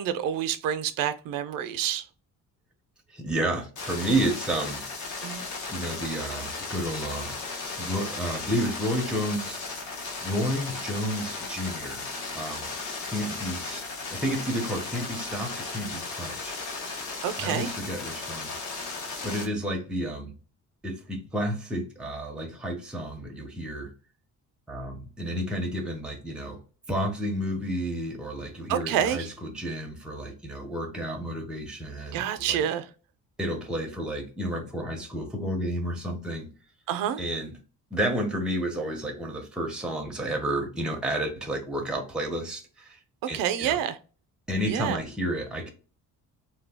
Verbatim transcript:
That always brings back memories. Yeah, for me, it's, um, you know, the, uh, good old, um, Roy uh, I believe it's Roy Jones Roy Jones Junior, um, Can't Be I think it's either called Can't Be Stopped or Can't Be Quenched. I always Okay. forget which one, but it is like the, um it's the classic, uh, like, hype song that you'll hear, um, in any kinda given, like, you know, boxing movie or, like, you'll hear it in the high Okay. school gym for, like, you know, workout motivation, like, Gotcha. it'll play for, like, you know, right before a high school football game or something, Uh-huh. and that one for me was always, like, one of the first songs I ever, you know, added to, like, workout playlist, and, Okay, you know, yeah. anytime I Yeah. hear it, I c